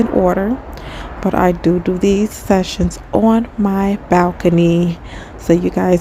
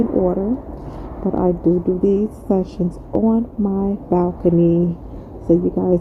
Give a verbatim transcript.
in order, but I do do these sessions on my balcony, so you guys